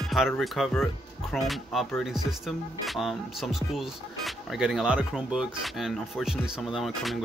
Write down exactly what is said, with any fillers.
how to recover Chrome operating system. Um, some schools are getting a lot of Chromebooks, and unfortunately some of them are coming with